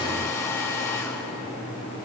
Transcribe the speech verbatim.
(no speech)